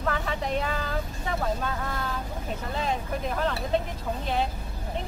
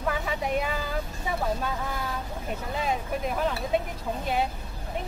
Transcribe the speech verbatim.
抹下地啊，周圍抹啊，咁其實咧，佢哋可能要拎啲重嘢。